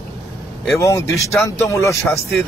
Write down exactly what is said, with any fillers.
এবং দৃষ্টান্তমূলক শাস্তি